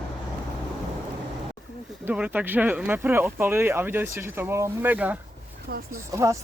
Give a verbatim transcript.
Dobre, takže sme prvé odpalili a videli ste, že to bolo mega hlasné.